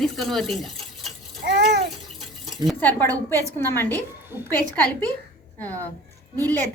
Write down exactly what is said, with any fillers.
తీసుకొని పోతే ఇంకా సరిపడా ఉప్పు వేసుకుందామండి. ఉప్పు వేసి కలిపి నీళ్ళు